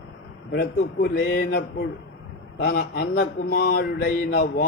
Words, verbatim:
బ్రతుకులేనప్పుడు తన అన్న కుమారుడైన